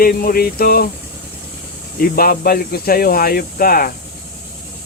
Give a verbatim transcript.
mo rito, ibabalik ko sa'yo, hayop ka.